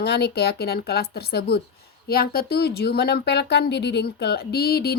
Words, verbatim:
menangani keyakinan kelas tersebut. Yang ketujuh, menempelkan di dinding, di dinding